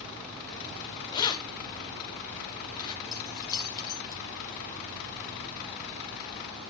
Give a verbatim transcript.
(no speech)